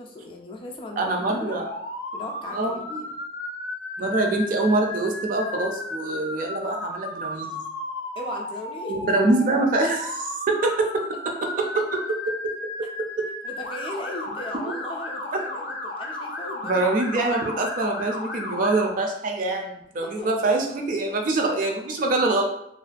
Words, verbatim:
يعني وإحنا لسه ما أنا مرّة بنعُك على آه. الكبير. مرّة يا بنتي أول مرّة اتجوّزت بقى وخلاص و ويالّا بقى هاعمل لك براونيز. اوعى البراوني البراونيز بقى ما ف متخيّلة البتاع والله أنا متخيّلة الموقف ده، أنا شايفاه قدّامي براونيز دي يعني المفروض أصلًا ما فيهاش baking powder وما فيهاش حاجة يعني، براونيز ما فيهاش ميك يعني ما فيش غ يعني ما فيش مجال للغلط.